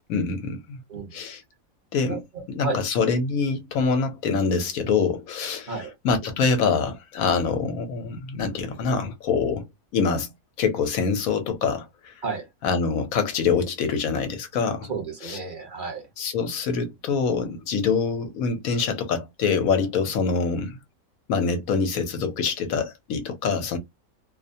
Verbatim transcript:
うんうんうん。うん。で、なんかなんはい。かそれに伴ってなんですけど、はい。まあ、例えば、あの、なんていうのかな、こう、今結構戦争とか、はい。あの、各地で起きてるじゃないですか。そうですね、はい。そうすると、自動運転車とかって割とその、ま、ネットに接続してたりとか、そ